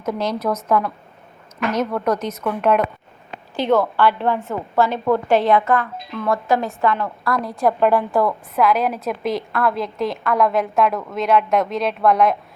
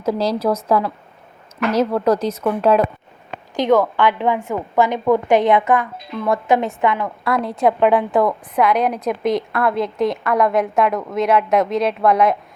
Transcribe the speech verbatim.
నేను చూస్తాను అని ఫోటో తీసుకుంటాడు. ఇదిగో అడ్వాన్సు పని పూర్తయ్యాక మొత్తం ఇస్తాను అని చెప్పడంతో సరే అని చెప్పి ఆ వ్యక్తి అలా వెళ్తాడు విరాట్ విరాట్ వాళ్ళ